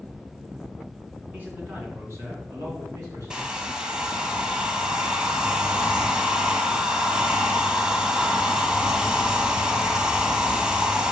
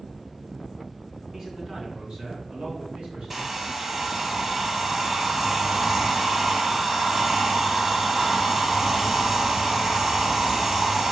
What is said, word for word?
He's in the dining room, sir, along with Miss Christmas.